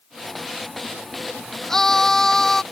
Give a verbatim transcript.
(no speech)